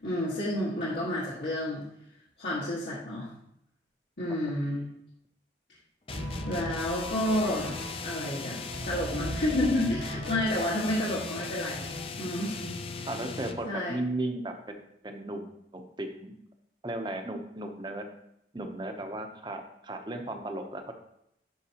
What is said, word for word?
อืมซึ่งมันก็มาจากเรื่องความซื่อสัตย์เนาะอืมแล้วก็อะไรอ่ะตลกมากไม่แต่ว่าถ้าไม่ตลกก็ไม่เป็นไรอืมอ่าแล้วเจอคนแบใช่บนิ่งๆแบบเป็นเป็นหนุ่มหนุ่มติ๋มเขาเรียกว่าอะไรหนุ่มหนุ่มเนิร์ดหนุ่มเนิร์ดแต่ว่าขาดขาดเรื่องความตลกแล้วก็